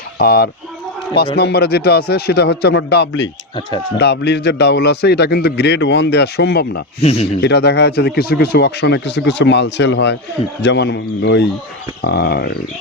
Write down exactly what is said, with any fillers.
আর পাঁচ নম্বরে যেটা আছে সেটা হচ্ছে আপনার ডাবলি। আচ্ছা আচ্ছা, ডাবলির যে ডাউল আছে এটা কিন্তু গ্রেড ওয়ান দেওয়া সম্ভব না। এটা দেখা যাচ্ছে যে কিছু কিছু অকশনে কিছু কিছু মাল সেল হয়, যেমন ওই